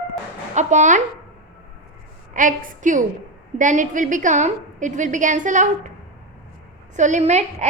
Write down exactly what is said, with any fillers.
upon x cube, then it will become, it will be cancelled out. So limit